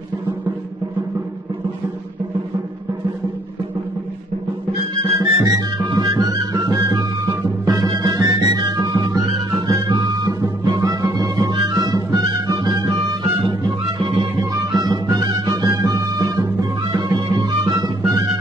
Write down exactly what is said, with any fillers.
(no speech)